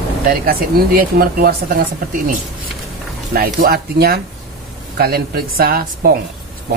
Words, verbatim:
Dari kaset ini dia cuma keluar setengah seperti ini. Nah, itu artinya kalian periksa spong.